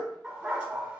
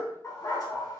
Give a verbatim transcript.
(no speech)